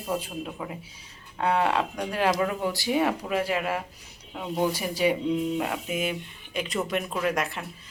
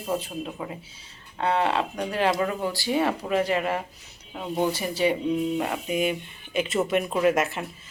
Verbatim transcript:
পছন্দ করে। আপনাদের আবারও বলছি, আপুরা যারা বলছেন যে আপনি একটু ওপেন করে দেখান,